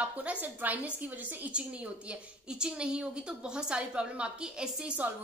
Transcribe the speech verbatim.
आपको ना ऐसे ड्राइनेस की वजह से इचिंग नहीं होती है। इचिंग नहीं होगी तो बहुत सारी प्रॉब्लम आपकी ऐसे ही सॉल्व